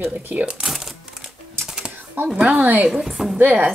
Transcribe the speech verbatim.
Really cute. All right, what's this?